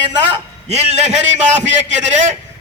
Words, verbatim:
ഈ ലഹരി മാഫിയക്കെതിരെ